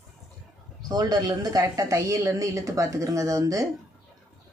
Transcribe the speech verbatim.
ஷோல்டர்லேருந்து கரெக்டாக தையல்லேருந்து இழுத்து பார்த்துக்கிறோங்க. அதை வந்து